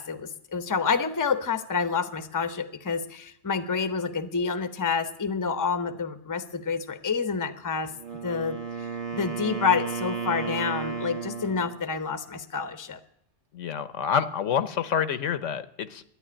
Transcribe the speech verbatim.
It was it was terrible. I didn't fail a class, but I lost my scholarship because my grade was like a D on the test, even though all my, the rest of the grades were A's in that class. The the D brought it so far down, like just enough that I lost my scholarship. Yeah, I'm well, I'm so sorry to hear that. It's